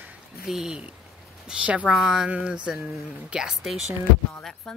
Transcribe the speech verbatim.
the chevrons and gas stations and all that fun